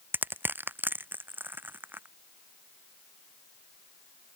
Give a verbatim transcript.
(no speech)